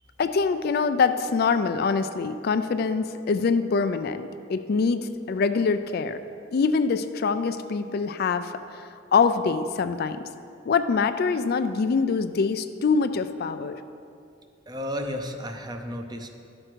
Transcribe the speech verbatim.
I think, you know, that's normal, honestly. Confidence isn't permanent, it needs regular care. Even the strongest people have off days sometimes. What matters is not giving those days too much of power. Uh, yes, I have noticed